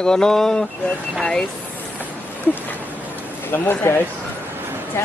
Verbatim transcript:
Kono. Guys. Ketemu guys.